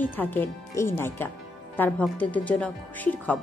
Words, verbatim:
থাকেন এই নায়িকা। তার ভক্তদের জন্য খুশির খবর,